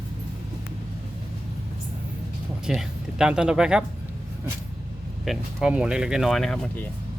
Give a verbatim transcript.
โอเคติดตามตอนต่อไปครับเป็นข้อมูลเล็กๆน้อยๆนะครับบางที